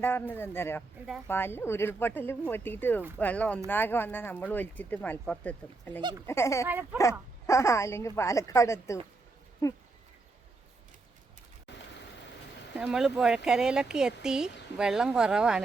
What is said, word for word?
പറഞ്ഞത് എന്തറിയോ, പല ഉരുൾപൊട്ടലും പൊട്ടിയിട്ട് വെള്ളം ഒന്നാകെ വന്നാൽ നമ്മൾ വലിച്ചിട്ട് മലപ്പുറത്തെത്തും, അല്ലെങ്കിൽ അല്ലെങ്കിൽ പാലക്കാട് എത്തും. നമ്മൾ പുഴക്കരയിലൊക്കെ എത്തി, വെള്ളം കുറവാണ്.